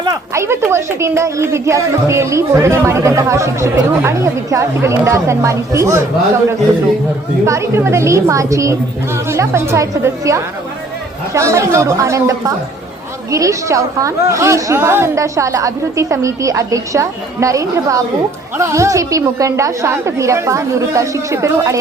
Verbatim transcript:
ಐವತ್ತು ವರ್ಷದಿಂದ ಈ ವಿದ್ಯಾಸಂಸ್ಥೆಯಲ್ಲಿ ಬೋಧನೆ ಮಾಡಿದಂತಹ ಶಿಕ್ಷಕರು ಹಳೆಯ ವಿದ್ಯಾರ್ಥಿಗಳಿಂದ ಸನ್ಮಾನಿಸಿ ಗೌರವಿಸಿದರು. ಕಾರ್ಯಕ್ರಮದಲ್ಲಿ ಮಾಜಿ ಜಿಲ್ಲಾ ಪಂಚಾಯತ್ ಸದಸ್ಯ ಶಂಬರನೂರು ಆನಂದಪ್ಪ, ಗಿರೀಶ್ ಚೌಹಾನ್, ಶ್ರೀ ಶಿವಾನಂದ ಶಾಲಾ ಅಭಿವೃದ್ಧಿ ಸಮಿತಿ ಅಧ್ಯಕ್ಷ ನರೇಂದ್ರ ಬಾಬು, ಬಿಜೆಪಿ ಮುಖಂಡ ಶಾಂತವೀರಪ್ಪ, ನಿವೃತ್ತ ಶಿಕ್ಷಕರು